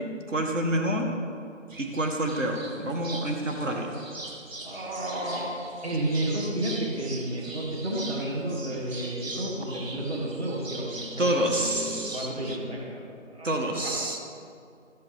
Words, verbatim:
cuál fue el mejor y cuál fue el peor. Vamos a iniciar por aquí. El mejor, fíjate que estamos hablando de todos los juegos. Todos. Todos.